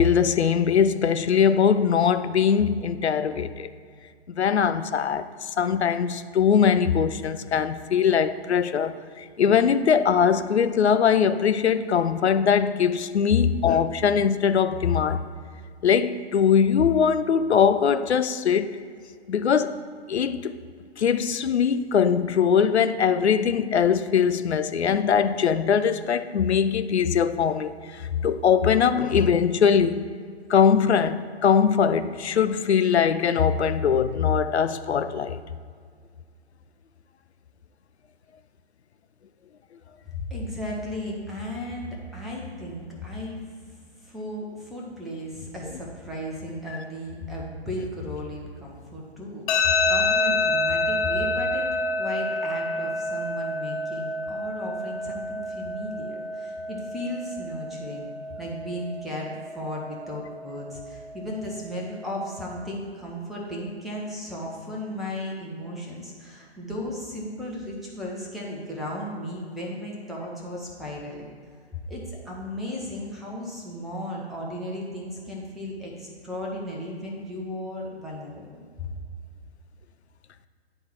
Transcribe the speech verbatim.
feel the same way, especially about not being interrogated. When I'm sad, sometimes too many questions can feel like pressure. Even if they ask with love, I appreciate comfort that gives me option instead of demand. Like, do you want to talk or just sit? Because it gives me control when everything else feels messy, and that gentle respect make it easier for me to open up eventually. Comfort, comfort should feel like an open door, not a spotlight. Exactly, and I think I food, food plays a surprising early a big role in comfort too. Not in a dramatic way, but in the quiet act of someone making or offering something familiar. It feels nurturing, like being cared for without words. Even the smell of something comforting can soften my emotions. Those simple rituals can ground me when my thoughts are spiraling. It's amazing how small, ordinary things can feel extraordinary when you are vulnerable.